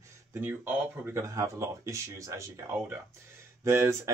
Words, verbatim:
then you are probably going to have a lot of issues as you get older. There's